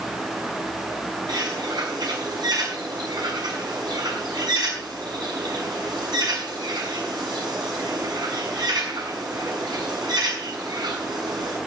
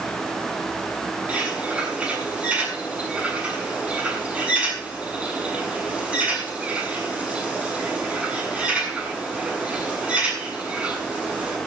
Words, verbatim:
(no speech)